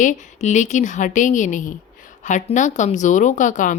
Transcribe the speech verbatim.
लेकिन हटेंगे नहीं। हटना कमज़ोरों का काम